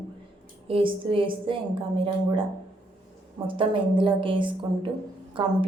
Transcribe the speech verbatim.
వేస్తూ వేస్తూ ఇంకా మిరం కూడా మొత్తం ఇందులోకి వేసుకుంటూ కంప్లీట్